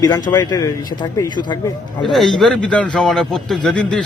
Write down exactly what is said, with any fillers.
বিধানসভায় এটা ইস্যু থাকবে ইস্যু থাকবে এইবারে বিধানসভা প্রত্যেক যেদিন থেকে